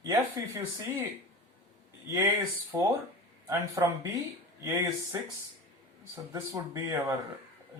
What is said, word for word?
F, if you see, A is four and from B, A is six. So this would be our